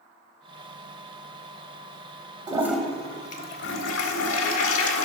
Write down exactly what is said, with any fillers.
(no speech)